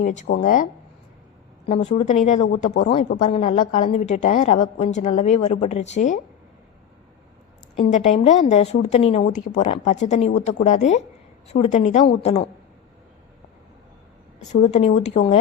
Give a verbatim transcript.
வச்சுக்கோங்க. நம்ம சுடு தண்ணி தான் அதை ஊற்ற போகிறோம். இப்போ பாருங்கள் நல்லா கலந்து விட்டுட்டேன். ரவை கொஞ்சம் நல்லாவே வறுபட்டுருச்சு. இந்த டைமில் அந்த சுடு தண்ணி நான் ஊற்றிக்க போகிறேன். பச்சை தண்ணி ஊற்றக்கூடாது, சுடு தண்ணி தான் ஊற்றணும். சுடு தண்ணி ஊற்றிக்கோங்க.